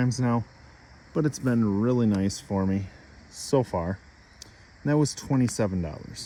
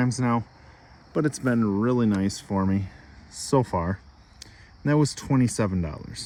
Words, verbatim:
times now, but it's been really nice for me so far. And that was twenty-seven dollars.